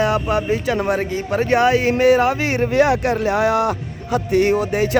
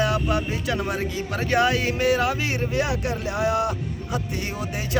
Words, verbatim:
ਭਾਬੀ ਚੰਨ ਵਰਗੀ ਭਰਜਾਈ ਮੇਰਾ ਵੀਰ ਵਿਆਹ ਕਰ ਲਿਆ ਹੱਥੀ ਉਹਦੇ